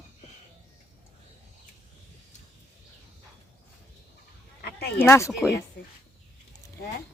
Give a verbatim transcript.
আটটাই আছে। হ্যাঁ